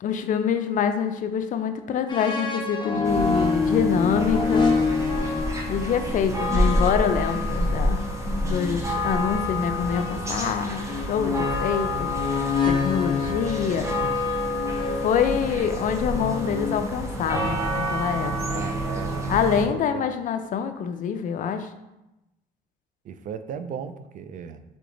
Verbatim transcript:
Os filmes mais antigos estão muito para trás no quesito de dinâmica e de efeitos, né? Embora eu lembro da, dos anúncios, né? Como ia passar, show de efeitos, tecnologia, foi onde a mão deles alcançava, né, naquela época. Além da imaginação, inclusive, eu acho. E foi até bom, porque